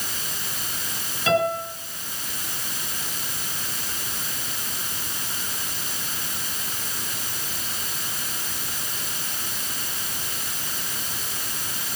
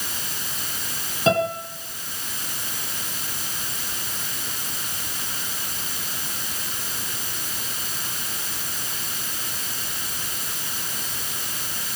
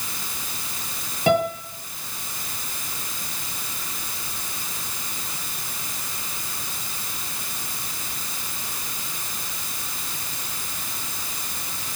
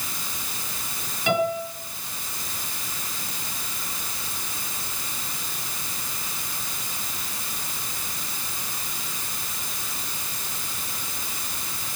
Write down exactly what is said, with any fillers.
(no speech)